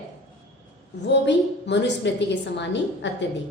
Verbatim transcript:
वो भी मनुस्मृति के समान ही अत्यधिक।